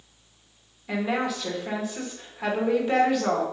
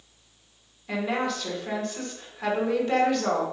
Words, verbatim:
And now, Sir Francis, I believe that is all.